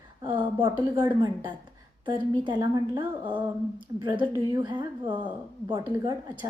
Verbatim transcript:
Bottle गड म्हणतात. तर मी त्याला म्हटलं brother do you have bottle गड. अच्छा